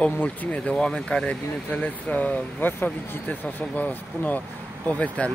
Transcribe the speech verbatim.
O mulțime de oameni care, bineînțeles, vă solicite sau să vă spună povestea